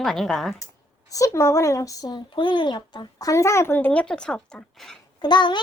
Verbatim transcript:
거 아닌가. 십 먹으는 역시 보는 눈이 없다. 관상을 본 능력조차 없다. 그 다음에